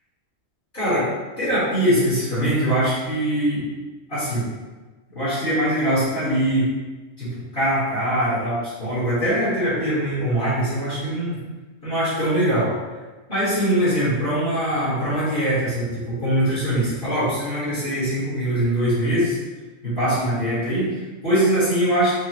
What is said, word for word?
Cara, terapia especificamente, eu acho que, assim, eu acho que seria mais legal você estar ali, tipo, cara a cara, tal, psicólogo, até a terapia meio online, assim, eu acho que não, eu não acho tão legal. Mas, assim, um exemplo, para uma, para uma dieta, assim, tipo, como nutricionista, falar, ó, preciso emagrecer cinco quilos em dois meses, me passa uma dieta aí, coisas assim, eu acho